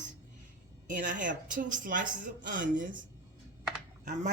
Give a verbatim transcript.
And I have two slices of onions. I might